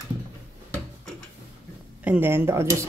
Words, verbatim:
And then the other